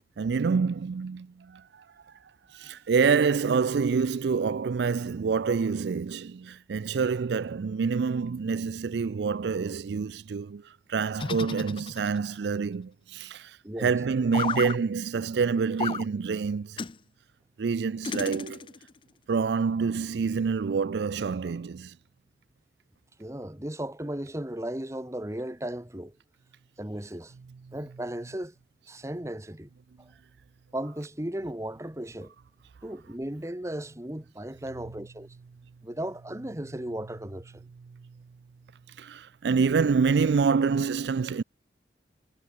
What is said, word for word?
And you know, A I is also used to optimize water usage, ensuring that minimum necessary water is used to transport and sand slurry, Yes. helping maintain sustainability in rains regions like prone to seasonal water shortages. Yeah, this optimization relies on the real-time flow analysis that balances sand density, pump speed, and water pressure to maintain the smooth pipeline operations without unnecessary water consumption. And even many modern systems